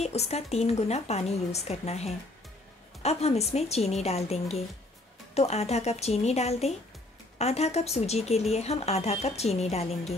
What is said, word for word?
उसका तीन गुना पानी यूज़ करना है। अब हम इसमें चीनी डाल देंगे। तो आधा कप चीनी डाल दें। आधा कप सूजी के लिए हम आधा कप चीनी डालेंगे।